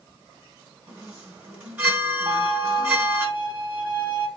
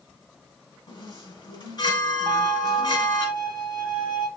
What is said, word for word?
(no speech)